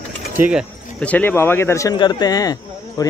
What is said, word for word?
ठीक है, तो चलिए बाबा के दर्शन करते हैं और